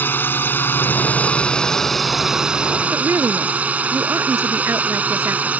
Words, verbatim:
But really, Miss, you oughtn't to be out like this after